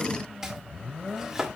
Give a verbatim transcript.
(no speech)